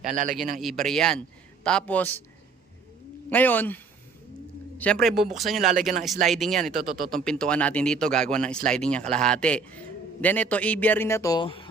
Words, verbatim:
Yan, lalagyan ng ibre yan. Tapos, ngayon, siyempre bubuksan nyo, lalagyan ng sliding yan. Ito, ito, ito, itong pintuan natin dito, gagawa ng sliding yan kalahati. Then ito, aviary na to,